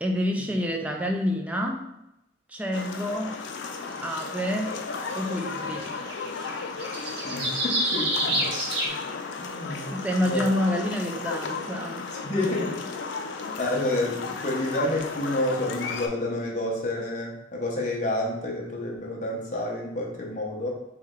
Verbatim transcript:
e devi scegliere tra gallina, cervo, ape o colibri. Stai immaginando una gallina che danza. Allora, quelli là che sono da nove cose, la cosa che canta, che potrebbero danzare in qualche modo.